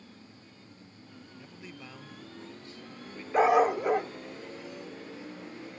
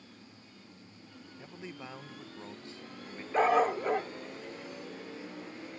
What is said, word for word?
Heavily bound with ropes, we hauled the boat up.